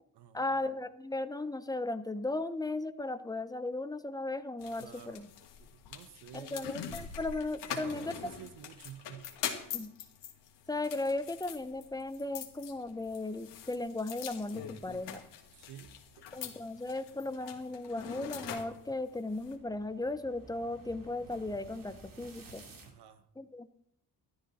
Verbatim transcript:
a Ah, dejar de vernos, no sé, durante dos meses para poder salir una sola vez a un lugar súper. claro. No sé, Actualmente, por lo menos, también dos meses depende, es mucho. ¿sabes? Creo yo que también depende, es como del, del lenguaje del amor de tu pareja. Sí, Entonces, por lo menos el lenguaje del amor que tenemos mi pareja y yo, y sobre todo tiempo de calidad y contacto físico. ajá.